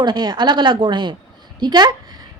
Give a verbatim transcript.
गुण हैं, अलग अलग गुण हैं, ठीक है।